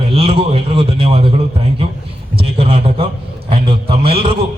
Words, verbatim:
ಎಲ್ರಿಗೂ ಎಲ್ರಿಗೂ ಧನ್ಯವಾದಗಳು. Thank you. Jai Karnataka. And ತಮ್ಮೆಲ್ರಿಗೂ